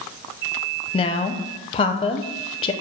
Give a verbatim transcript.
Now, Papa